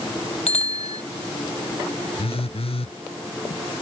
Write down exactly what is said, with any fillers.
(no speech)